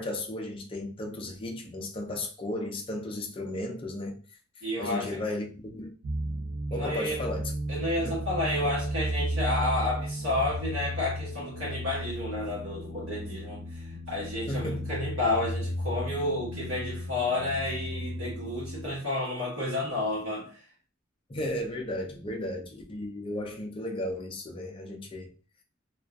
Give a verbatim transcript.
a sua, a gente tem tantos ritmos, tantas cores, tantos instrumentos, né? E A eu gente acho. vai ali. Opa, Não, pode eu, falar, desculpa. eu não ia só falar, eu acho que a gente a- absorve, né, a questão do canibalismo, né, lá do, do modernismo. A gente é muito canibal, a gente come o, o que vem de fora e deglute e transforma numa coisa nova. É verdade, verdade. E eu acho muito legal isso, né? A gente